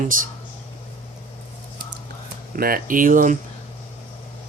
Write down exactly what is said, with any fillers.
Matt Elam,